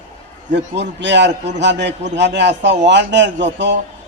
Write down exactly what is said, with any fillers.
যে কোন প্লেয়ার কোনখানে কোনখানে আসা ওয়ার্ল্ডের যত